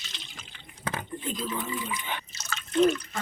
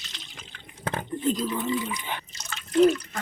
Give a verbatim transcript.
দেখি গরম